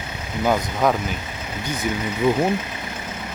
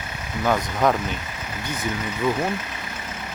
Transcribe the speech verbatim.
У нас гарний дизельний двигун